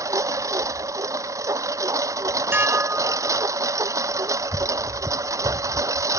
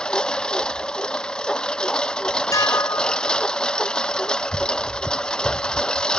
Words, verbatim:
(no speech)